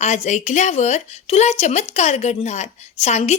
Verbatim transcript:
आज ऐकल्यावर तुला चमत्कार घडणार. सांगितलं